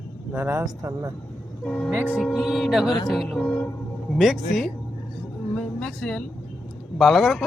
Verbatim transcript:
ना राजस्थान ना মেক্সিকি ডগরে ছিল মেক্সি মেক্সিয়েল ভালো করে